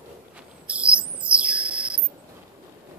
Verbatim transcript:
(no speech)